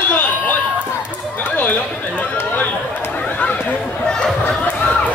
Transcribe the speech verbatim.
Trời ơi, lỗi rồi, lỗi rồi, lỗi rồi.